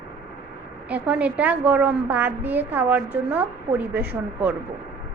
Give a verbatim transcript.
এখন এটা গরম ভাত দিয়ে খাওয়ার জন্য পরিবেশন করব।